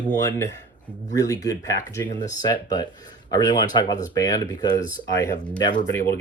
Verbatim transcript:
One really good packaging in this set, but I really want to talk about this band because I have never been able to